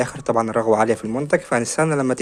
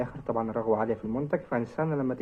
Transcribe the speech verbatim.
الاخر طبعا الرغوة عالية في المنتج، فهنستنى لما